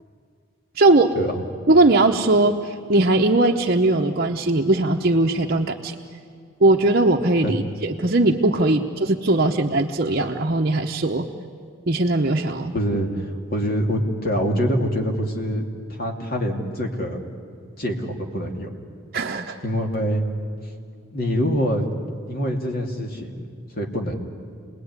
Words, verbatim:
就对啊，我，如果你要说你还因为前女友的关系，你不想要进入下一段感情，我觉得我可以理解。可是你不可以就是做到现在这样，然后你还说你现在没有想要。不是，我觉得我对啊，我觉得我觉得不是他他连这个借口都不能有，因为你如果因为这件事情所以不能